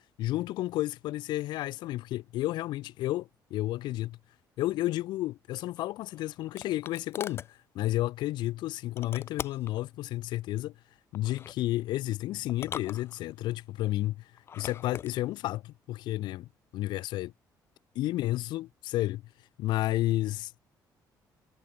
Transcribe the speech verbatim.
junto com coisas que podem ser reais também, porque eu realmente, eu, eu acredito. Eu, eu digo, eu só não falo com certeza porque eu nunca cheguei e conversei com um, mas eu acredito, assim, com noventa vírgula nove por cento de certeza de que existem sim E Tês, etcétera. Tipo, pra mim, isso é quase, isso é um fato, porque, né, o universo é imenso, sério. Mas